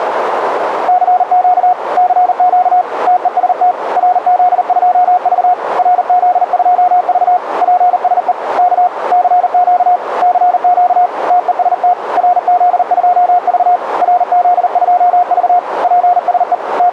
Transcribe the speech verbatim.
(no speech)